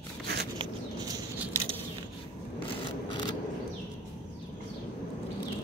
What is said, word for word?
(no speech)